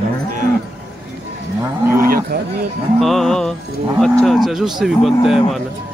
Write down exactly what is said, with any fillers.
Urea खाद नहीं होता। हाँ हाँ अच्छा अच्छा, जो उससे भी बनता है वाला।